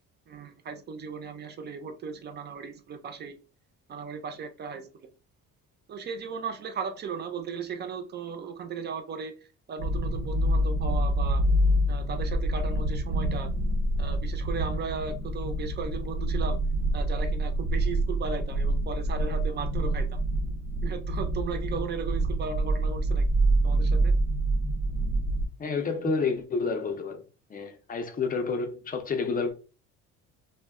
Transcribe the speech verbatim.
উম, high school জীবনে আমি আসলে ভর্তি হয়েছিলাম নানাবাড়ি স্কুলের পাশেই, নানাবাড়ির পাশে একটা হাই স্কুলে। তো সেই জীবন আসলে খারাপ ছিল না বলতে গেলে, সেখানেও তো ওখান থেকে যাওয়ার পরে আহ, নতুন নতুন বন্ধু বান্ধব হওয়া বা আহ, তাদের সাথে কাটানো যে সময়টা, আহ, বিশেষ করে আমরা তো তো বেশ কয়েকজন বন্ধু ছিলাম আহ, যারা কিনা খুব বেশি স্কুল পালাইতাম এবং পরে স্যারের হাতে মারধরও খাইতাম। তো তোমরা কি কখনো এরকম স্কুল পালানোর ঘটনা ঘটছে নাকি তোমাদের সাথে? হ্যাঁ, ওইটা তো রেগুলার বলতে পারো। হাই স্কুল ওঠার পর সবচেয়ে রেগুলার